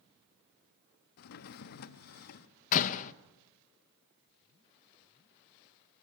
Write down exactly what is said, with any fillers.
(no speech)